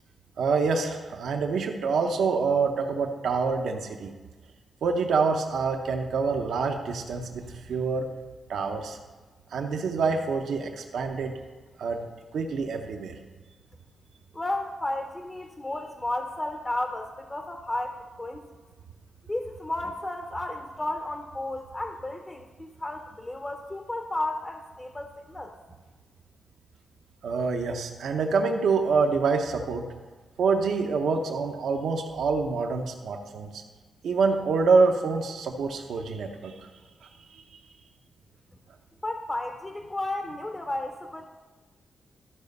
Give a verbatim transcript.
Uh, yes, and we should also uh, talk about tower density. four G towers uh, can cover large distance with fewer towers, and this is why four G expanded uh, quickly everywhere. Well, five G needs more small cell towers because of high frequencies. These small cells are installed on poles and buildings. These help deliver super fast and stable signals. Uh, yes, and uh, coming to uh, device support, four G uh, works on almost all modern smartphones. Even older phones supports four G network. But five G require new devices with